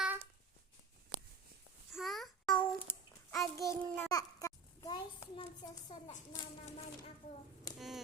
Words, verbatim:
Ha? Oh, again na. Guys, magsasala na naman ako. Mm.